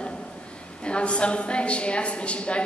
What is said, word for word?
And on some things she asked me, she begged